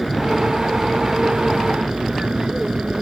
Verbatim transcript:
(no speech)